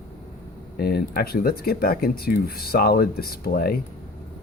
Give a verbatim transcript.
And actually, let's get back into solid display